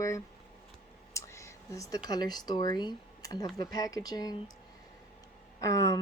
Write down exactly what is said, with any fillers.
This is the color story. I love the packaging. Um,